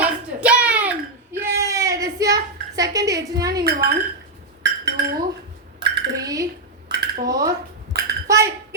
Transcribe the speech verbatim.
ten. Yeah, Desya. Second age. ഞാൻ ഇനി one, two, three, four, five.